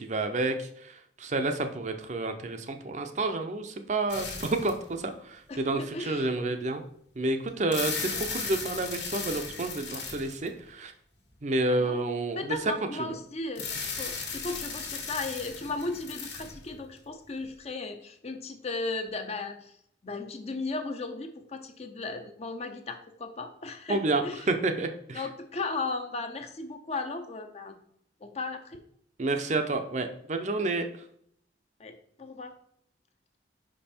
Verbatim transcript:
qui va avec. Tout ça, là, ça pourrait être intéressant pour l'instant, j'avoue, c'est pas, c'est pas encore trop ça. Mais dans le futur, j'aimerais bien. Mais écoute, euh, c'était trop cool de parler avec toi. Malheureusement, je vais devoir te laisser. Mais euh, on Mais fait ça d'accord, quand tu moi veux. aussi, euh, faut- il faut que je fasse ça et tu m'as motivé de pratiquer, donc je pense que je ferai une petite, euh, bah, bah, bah, une petite demi-heure aujourd'hui pour pratiquer de la- bon, ma guitare, pourquoi pas. Trop bien. Et en tout cas, euh, bah, merci beaucoup alors, euh, bah, on parle après. Merci à toi. Ouais. Bonne journée. Ouais, au revoir.